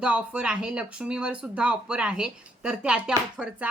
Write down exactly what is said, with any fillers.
offer आहे, लक्ष्मीवर सुद्धा offer आहे, तर त्या त्या ऑफरचा